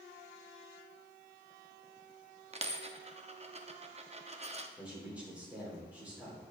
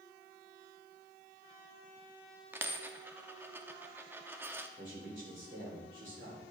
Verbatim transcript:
When she reached his stairway, she stopped.